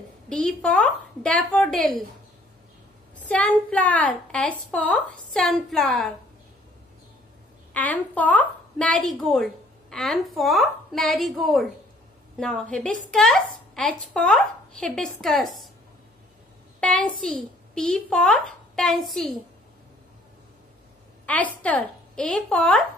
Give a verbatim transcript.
D for daffodil. Sunflower. S for sunflower. M for marigold. M for marigold. Now hibiscus. H for hibiscus. Pansy. P for pansy. Aster. A for